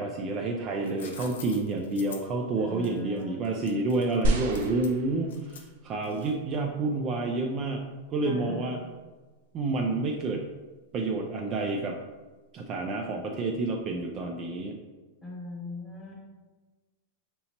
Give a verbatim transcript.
ภาษีอะไรให้ไทยเลยเข้าจีนอย่างเดียวเข้าตัวเขาอย่างเดียวหนีภาษีด้วยอะไรก็โอ้โหข่าวยึกยักวุ่นวายเยอะมากก็เลยมองว่ามันไม่เกิดประโยชน์อันใดกับสถานะของประเทศที่เราเป็นอยู่ตอนนี้